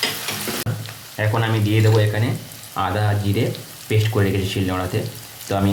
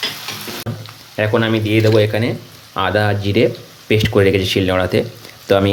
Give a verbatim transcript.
এখন আমি দিয়ে দেবো এখানে আদা জিরে পেস্ট করে রেখেছি শিলনোড়াতে। তো আমি